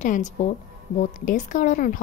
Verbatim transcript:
transport both day scholar and